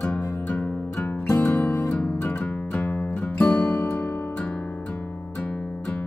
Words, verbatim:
(no speech)